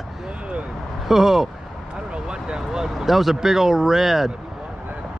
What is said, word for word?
Dude. Oh. I don't know what that was. That was a big old red.